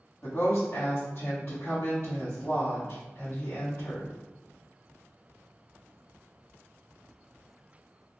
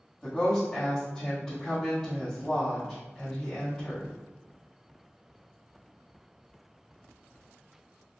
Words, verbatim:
The ghost asked him to come into his lodge, and he entered.